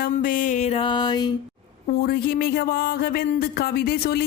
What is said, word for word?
இளம்பேராய் உருகி மிகவாக வெந்து கவிதை சொல்லி